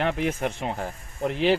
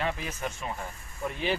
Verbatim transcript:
यहाँ पे ये सरसों है और ये